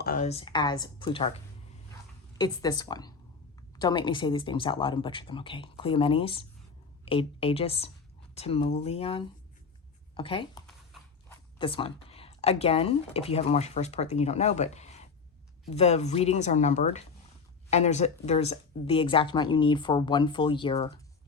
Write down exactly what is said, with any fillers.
as, as Plutarch. It's this one. Don't make me say these names out loud and butcher them, okay? Cleomenes, A Agis, Timoleon, okay? This one. Again, if you haven't watched the first part, then you don't know, but the readings are numbered, and there's a, there's the exact amount you need for one full year